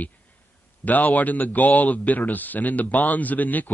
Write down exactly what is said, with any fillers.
Thou art in the gall of bitterness, and in the bonds of iniquity.